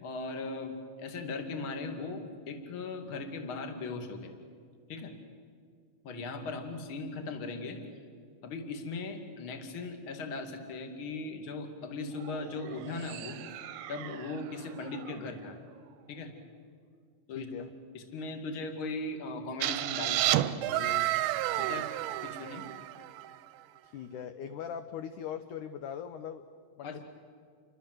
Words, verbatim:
और ऐसे डर के मारे वो एक घर के बाहर बेहोश हो गए। ठीक है, और यहाँ पर हम सीन खत्म करेंगे। अभी इसमें नेक्स्ट सीन ऐसा डाल सकते हैं कि जो अगली सुबह जो उठा ना वो, तब वो किसी पंडित के घर था। ठीक है, तो इसमें तुझे कोई कॉमेडी सीन डालना है? कुछ नहीं, ठीक है। एक बार आप थोड़ी सी और स्टोरी बता दो, मतलब